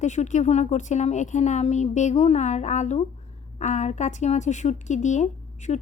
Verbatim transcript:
তো শুটকি ভুনা করছিলাম। এখানে আমি বেগুন আর আলু আর কাচকি মাছের শুটকি দিয়ে শুট